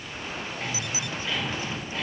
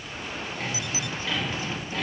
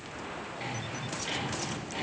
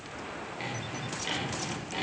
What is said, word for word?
(no speech)